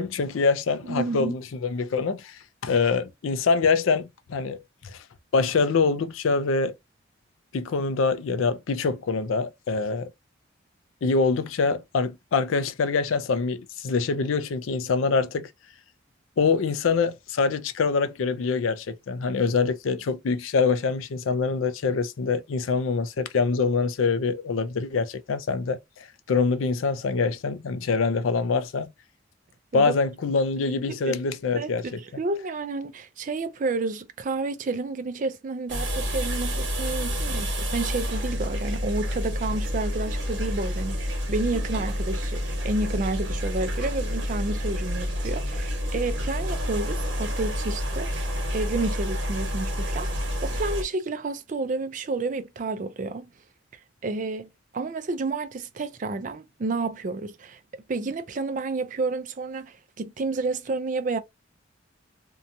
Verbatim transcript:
Çünkü gerçekten haklı olduğunu düşündüğüm bir konu. Ee, insan gerçekten hani başarılı oldukça ve bir konuda ya da birçok konuda e, iyi oldukça ar- arkadaşlıklar gerçekten samimisizleşebiliyor. Çünkü insanlar artık o insanı sadece çıkar olarak görebiliyor gerçekten. Hani özellikle çok büyük işler başarmış insanların da çevresinde insan olmaması hep yalnız olmalarının sebebi olabilir gerçekten. Sen de durumlu bir insansan gerçekten hani çevrende falan varsa Evet. bazen kullanılıyor gibi hissedebilirsin, evet, Evet, gerçekten. üzülüyorum yani hani şey yapıyoruz, kahve içelim gün içerisinde hani dertleşelim masasını yürütün işte. Hani şey de değil böyle hani ortada kalmış bir arkadaşlık da değil bu arada. Hani benim yakın arkadaşı, en yakın arkadaş olarak görüyor ve bunu kendi sonucunu yapıyor. E, plan yapıyoruz hafta içi işte e, gün içerisinde sonuçta plan. O plan bir şekilde hasta oluyor ve bir şey oluyor ve iptal oluyor. Ee, ama mesela cumartesi tekrardan ne yapıyoruz? Ve yine planı ben yapıyorum. Sonra gittiğimiz restoranı ya beğen